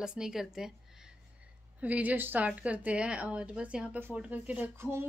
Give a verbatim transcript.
Plus नहीं करते हैं, वीडियो स्टार्ट करते हैं। और बस यहाँ पे फोल्ड करके रखूँगी।